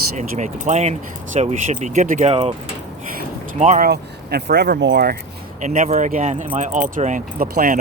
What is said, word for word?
in Jamaica Plain. So we should be good to go tomorrow and forevermore, and never again am I altering the plan